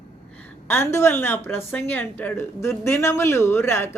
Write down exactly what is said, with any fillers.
అందువలన ప్రసంగి అంటాడు, దుర్దినములు రాక